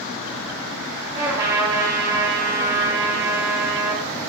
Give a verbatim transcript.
(no speech)